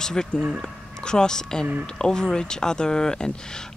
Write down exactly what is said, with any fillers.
written cross and over each other, and